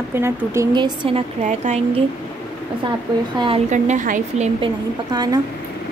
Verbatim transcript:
आपके ना टूटेंगे इससे, ना क्रैक आएंगे। बस आपको ये ख्याल करना है हाई फ्लेम पे नहीं पकाना।